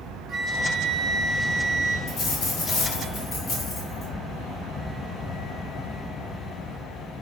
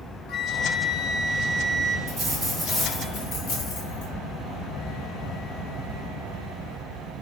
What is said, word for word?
(no speech)